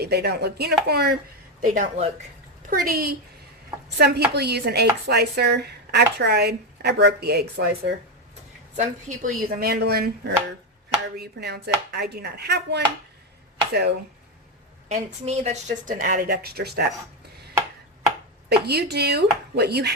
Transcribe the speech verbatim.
They don't look uniform. They don't look pretty. Some people use an egg slicer. I've tried. I broke the egg slicer. Some people use a mandolin, or however you pronounce it. I do not have one. So, and to me, that's just an added extra step. But you do what you have.